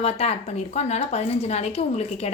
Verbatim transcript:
Add பண்ணியிருக்கோம். அதனால் பதினஞ்சு நாளைக்கு உங்களுக்கு கிடைக்கும்.